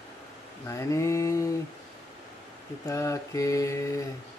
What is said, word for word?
Nah ini kita ke